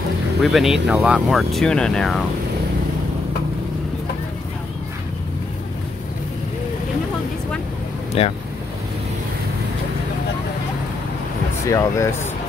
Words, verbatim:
We've been eating a lot more tuna now. Can you hold this one? Yeah. Let's see all this.